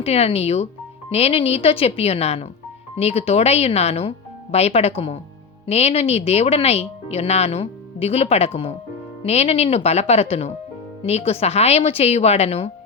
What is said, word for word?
నీయు నేను నీతో చెప్పియున్నాను. నీకు తోడయ్యున్నాను, భయపడకుము. నేను నీ దేవుడనై యున్నాను, దిగులు పడకుము. నేను నిన్ను బలపరతును, నీకు సహాయము చేయువాడను,